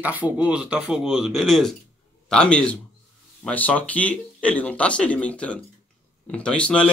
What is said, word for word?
tá fogoso, tá fogoso, beleza. Tá mesmo. Mas só que ele não tá se alimentando. Então isso não é legal.